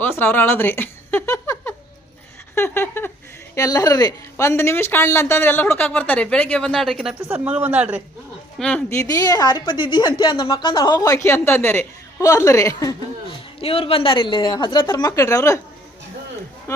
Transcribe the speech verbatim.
ಹೋಸ್ರ ಅವ್ರು ಅಳದ್ರಿ ಎಲ್ಲರೂ ರೀ ಒಂದು ನಿಮಿಷ ಕಾಣಲ್ಲ ಅಂತಂದ್ರೆ ಎಲ್ಲ ಹುಡ್ಕಾಕ್ ಬರ್ತಾರೆ. ಬೆಳಿಗ್ಗೆ ಬಂದಾಡ್ರಿ ಕಿನ್ನಪ್ಪಿ ಸರ್ ಮಗ ಬಂದಾಡ್ರಿ ಹ್ಞೂ ದೀದಿ ಹಾರಿಪ ದೀದಿ ಅಂತ ಅಂದ ಮಕ್ಕಂದ ಹೋಗಿ ಹೋಗಿ ಅಂತಂದೆ ರೀ ಹೋದ್ಲು ರೀ. ಇವ್ರು ಬಂದಾರ ಇಲ್ಲಿ ಹಜ್ರತ್ರ ಮಕ್ಕಳ್ರಿ ಅವರು